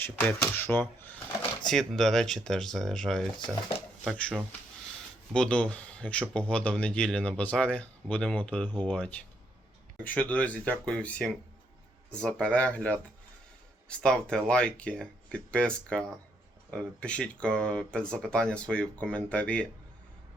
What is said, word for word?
чіпити, що. Ці, до речі, теж заряджаються. Так що буду, якщо погода в неділі на базарі, будемо торгувати. Так що, друзі, дякую всім за перегляд. Ставте лайки, підписка, пишіть запитання свої в коментарі.